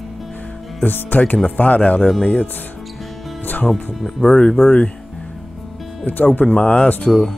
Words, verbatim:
it's taken the fight out of me. It's, it's humbled me. Very, very, it's opened my eyes to